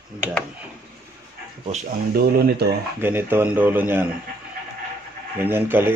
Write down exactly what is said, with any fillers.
Diyan. Tapos ang dulo nito, ganito ang dulo niyan. Ganyan kali